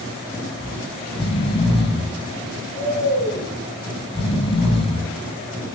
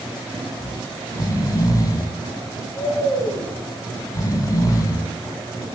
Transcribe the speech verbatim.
(no speech)